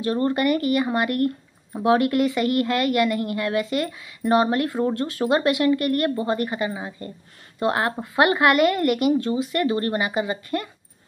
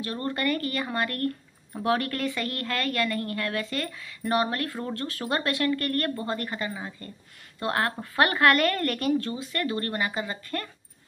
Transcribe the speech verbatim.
ज़रूर करें कि ये हमारी बॉडी के लिए सही है या नहीं है। वैसे normally fruit juice sugar patient के लिए बहुत ही ख़तरनाक है, तो आप फल खा लें लेकिन जूस से दूरी बनाकर रखें।